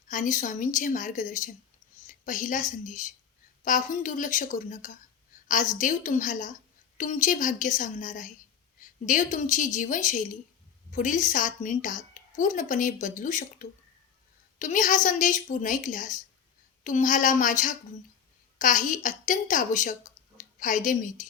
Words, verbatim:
आणि स्वामींचे मार्गदर्शन. पहिला संदेश, पाहून दुर्लक्ष करू नका. आज देव तुम्हाला तुमचे भाग्य सांगणार आहे. देव तुमची जीवनशैली पुढील सात मिनिटात पूर्णपणे बदलू शकतो. तुम्ही हा संदेश पूर्ण ऐकल्यास तुम्हाला माझ्याकडून काही अत्यंत आवश्यक फायदे मिळतील.